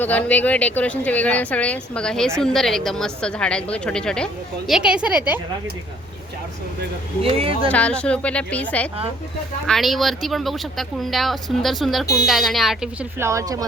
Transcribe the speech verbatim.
बघा वेगवेगळे डेकोरेशनचे वेगवेगळे सगळे बघा हे सुंदर आहेत एकदम मस्त झाड आहेत बघा छोटे छोटे. ये कैसे रहते चारशे रुपयाला पीस आहेत. आणि वरती पण बघू शकता कुंड्या सुंदर सुंदर कुंड्या आहेत आणि आर्टिफिशियल फ्लॉवरचे